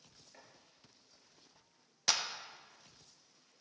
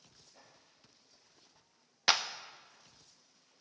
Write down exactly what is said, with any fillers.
(no speech)